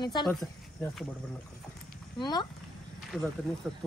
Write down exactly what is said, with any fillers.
जास्त बडबड नको मग तुला तर नुसतं